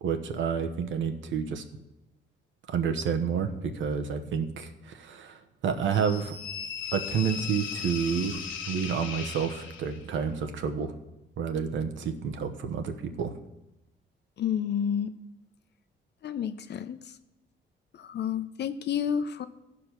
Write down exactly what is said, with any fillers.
which I think I need to just understand more, because I think that I have a tendency to lean on myself during times of trouble rather than seeking help from other people. Mm, that makes sense. Well, thank you for